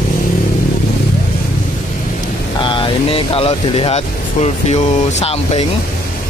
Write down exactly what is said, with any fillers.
Nah, ini kalau dilihat full view samping